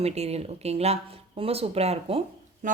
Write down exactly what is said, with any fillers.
Material. ஓகேங்களா, ரொம்ப சூப்பராக இருக்கும்.